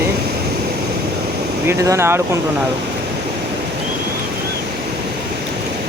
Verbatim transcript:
వీటితోనే ఆడుకుంటున్నారు.